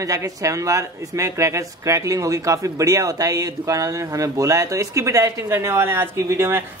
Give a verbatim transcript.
जाके seven bar इसमें crackers crackling होगी, काफी बढ़िया होता है ये दुकान वाले ने हमें बोला है। तो इसकी भी टेस्टिंग करने वाले हैं आज की वीडियो में।